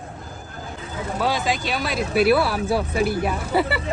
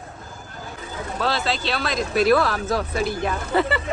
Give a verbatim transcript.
બસ આખી અમારી જ ભરી હો આમ જો સડી ગયા